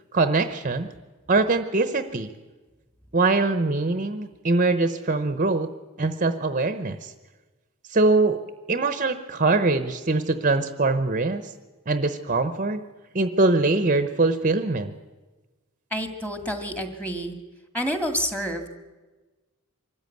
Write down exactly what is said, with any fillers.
Connection or authenticity, while meaning emerges from growth and self awareness. So, emotional courage seems to transform risk and discomfort into layered fulfillment. I totally agree. And I've observed